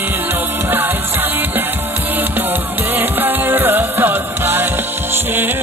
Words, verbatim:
ลมหายใจและที่โบกเย็นให้เริ่มต้นใหม่